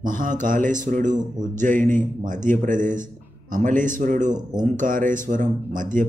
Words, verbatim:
మహాకాళేశ్వరుడు ఉజ్జయిని మధ్యప్రదేశ్, అమలేశ్వరుడు ఓంకారేశ్వరం మధ్య